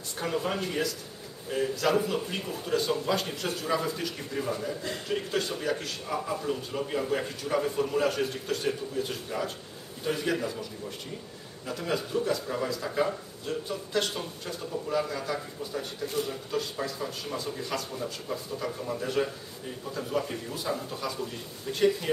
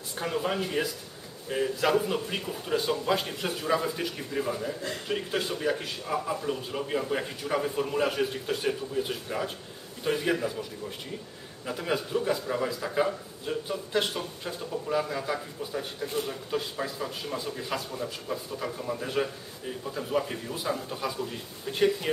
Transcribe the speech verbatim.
Skanowanie jest zarówno plików, które są właśnie przez dziurawe wtyczki wgrywane, czyli ktoś sobie jakiś upload zrobi, albo jakiś dziurawy formularz jest, gdzie ktoś sobie próbuje coś wgrać i to jest jedna z możliwości. Natomiast druga sprawa jest taka, że to też są często popularne ataki w postaci tego, że ktoś z Państwa trzyma sobie hasło na przykład w Total Commanderze, potem złapie wirusa, no to hasło gdzieś wycieknie,